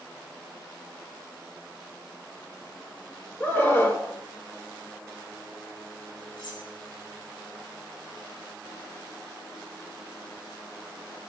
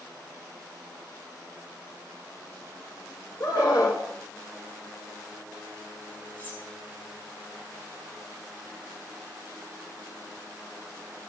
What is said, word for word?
(no speech)